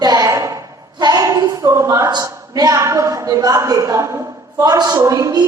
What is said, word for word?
dad thank you so much, मैं आपको धन्यवाद देता हूँ फॉर शोइंग मी